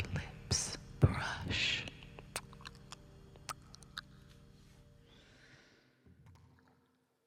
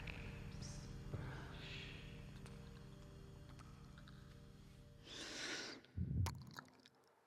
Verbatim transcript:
lips brush.